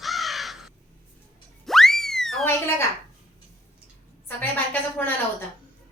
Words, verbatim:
अहो ऐकलं का, सकाळी बारक्याचा फोन आला होता.